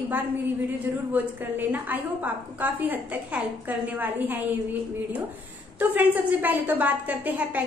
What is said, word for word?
एक बार मेरी वीडियो जरूर वॉच कर लेना। आई होप आपको काफी हद तक हेल्प करने वाली है ये वीडियो। तो फ्रेंड्स सबसे पहले तो बात करते हैं